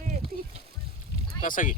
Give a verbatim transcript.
कसं घे